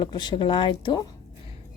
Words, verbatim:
ಕೃಷಿಗಳಾಯಿತು.